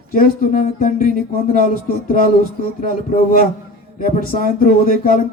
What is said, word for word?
చేస్తున్నాను తండ్రి. నీకు వందనాలు, స్తోత్రాలు స్తోత్రాలు ప్రభువా. రేపటి సాయంత్రం ఉదయకాలం